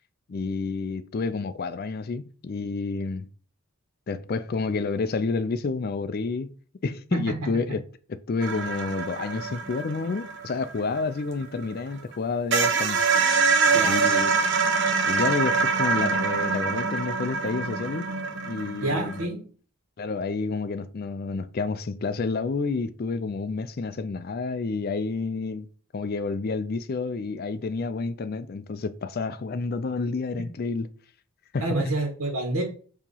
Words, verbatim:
y tuve como cuatro años así y después como que logré salir del vicio, me aburrí y estuve, est- estuve como dos años sin jugar, ¿no? O sea, jugaba así como intermitente, jugaba de vez en cuando. Y, y ya después como la, eh, la verdad que no fue el estallido social ¿Ya? y ¿Sí? claro, ahí como que nos, nos, nos quedamos sin clase en la U y estuve como un mes sin hacer nada y ahí como que volví al vicio y ahí tenía buen internet, entonces pasaba jugando todo el día, era increíble. Ah, demasiado después de pandemia.